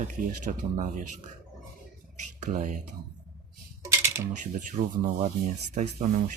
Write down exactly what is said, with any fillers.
Jak jeszcze to na wierzch przykleję to. To musi być równo, ładnie. Z tej strony musi